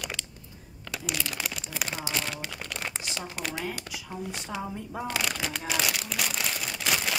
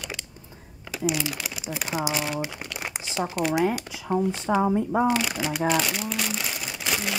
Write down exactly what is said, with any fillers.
And they're called Circle Ranch Homestyle Meatballs. And I got one, two,